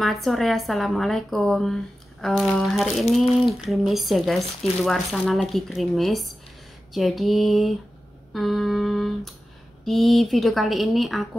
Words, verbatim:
Selamat sore, assalamualaikum. uh, Hari ini gerimis ya guys, di luar sana lagi gerimis. Jadi hmm, di video kali ini aku